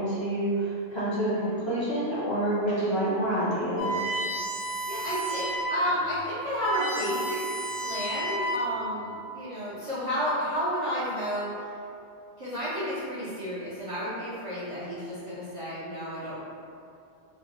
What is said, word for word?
To come to a conclusion, or would you like more ideas? Yeah, I think um I think I have a basic plan. Um, you know, so how how would I know? Because I think it's pretty serious, and I would be afraid that he's just gonna say, no, I don't